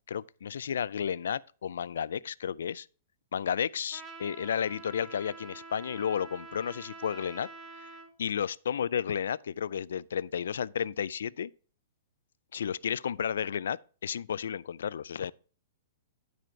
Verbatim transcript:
creo que, no sé si era Glenat o Mangadex, creo que es. Mangadex eh, era la editorial que había aquí en España y luego lo compró, no sé si fue Glenat. Y los tomos de Glenat, que creo que es del treinta y dos al treinta y siete, si los quieres comprar de Glenat, es imposible encontrarlos. O sea,